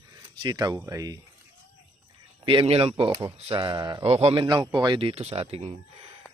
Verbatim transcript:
sitaw ay P M nyo lang po ako sa o comment lang po kayo dito sa ating